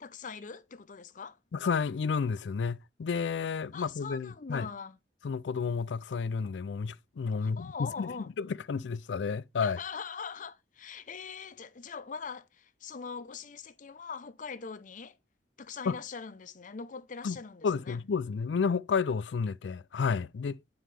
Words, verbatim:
たくさんいるってことですか？たくさんいるんですよね。で、まああ、そうな当然、はい。んだ。その子供もたくさんいるんで、もうみ、もうみ、おうおうおう。って感じでしたね。はい。えー、じゃ、じゃあまだ、そのご親戚は北海道にたくさんいらっしゃるんですね。残ってらっしゃるんでそうですね。すね。そうですね。みんな北海道住んでて、はい。で、